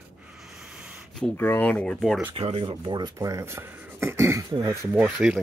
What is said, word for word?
full grown or bordeaux cuttings or bordeaux plants. And I have some more seedlings.